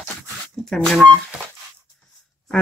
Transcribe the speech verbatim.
I think I'm gonna